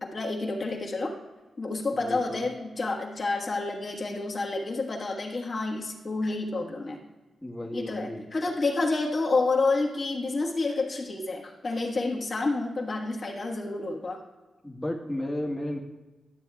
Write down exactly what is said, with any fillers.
अपना एक ही डॉक्टर लेके चलो, उसको पता होता है चार चार साल लग गए चाहे दो साल लग गए, उसे पता होता है कि हाँ इसको यही प्रॉब्लम है। ये तो है, मतलब देखा जाए तो ओवरऑल की बिजनेस भी एक अच्छी चीज़ है, पहले चाहे नुकसान हो पर बाद में फ़ायदा ज़रूर होगा। बट मैं मैं